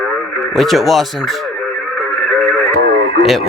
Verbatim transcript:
Which it wasn't. It